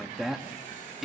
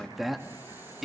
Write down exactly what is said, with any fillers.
like that.